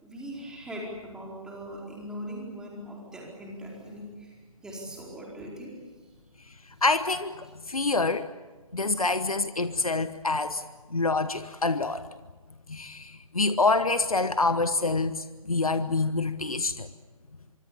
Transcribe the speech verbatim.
we had about uh, ignoring one of them internally. Yes, so what do you think? I think fear disguises itself as logic a lot. We always tell ourselves we are being rotational,